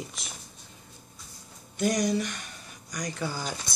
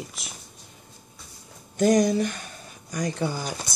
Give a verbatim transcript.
Then I got